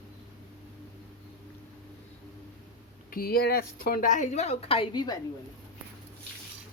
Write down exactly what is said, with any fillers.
କିଏ ଥଣ୍ଡା ହେଇଯିବ ଆଉ ଖାଇ ବି ପାରିବନି।